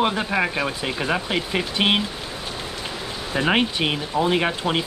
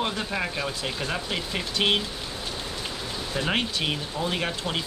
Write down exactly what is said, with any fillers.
of the pack, I would say, because I played fifteen to nineteen, only got twenty.